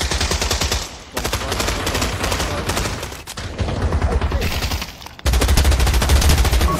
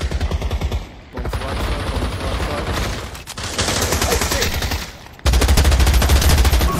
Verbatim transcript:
(no speech)